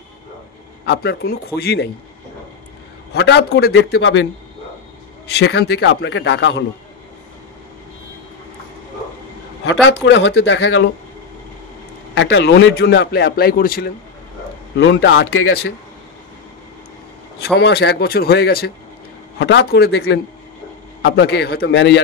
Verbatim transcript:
আপনার কোনো খোঁজই নেই। হঠাৎ করে দেখতে পাবেন সেখান থেকে আপনাকে ডাকা হলো। হঠাৎ করে হয়তো দেখা গেল একটা লোনের জন্য আপনি অ্যাপ্লাই করেছিলেন, লোনটা আটকে গেছে, ছ মাস এক বছর হয়ে গেছে। হঠাৎ করে দেখলেন আপনাকে হয়তো ম্যানেজার